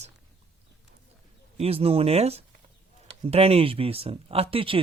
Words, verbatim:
is known as drainage basin. Ati